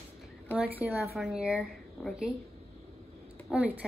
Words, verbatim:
Alexi Lafreniere, rookie. Only ten.